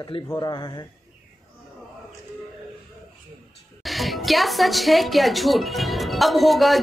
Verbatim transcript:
तकलीफ हो रहा है। क्या सच है क्या झूठ अब होगा